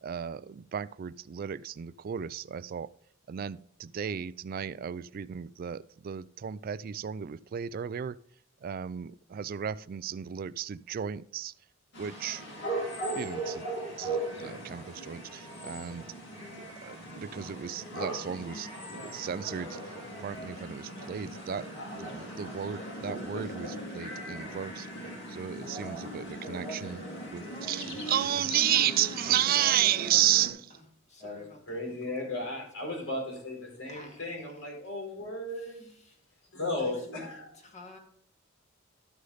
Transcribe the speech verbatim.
uh, backwards lyrics in the chorus, I thought. And then today, tonight, I was reading that the Tom Petty song that was played earlier um, has a reference in the lyrics to joints, which, you know, to, to uh, campus joints. And uh, because it was, that song was censored, apparently when it was played, that the word that word was played in verse. So it seems a bit of a connection with... Oh, neat! Nice! That's crazy echo. I, I was about to say the same thing. I'm like, oh, word. No.